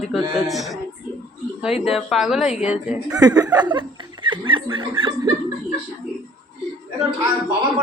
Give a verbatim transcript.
করতেছে ওই দে পাগল হয়ে গেছে।